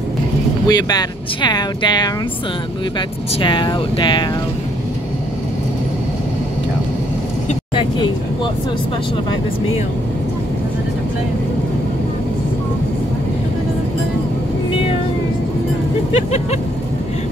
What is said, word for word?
We about to chow down, son. We about to chow down. Cow. Becky, what's so special about this meal? Because I didn't play it.